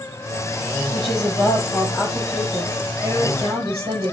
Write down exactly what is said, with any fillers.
which is above all upper people, ere John descended